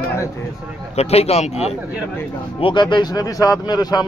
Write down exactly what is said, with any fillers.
इकट्ठे ही काम किया। वो कहते इसने भी साथ में शामिल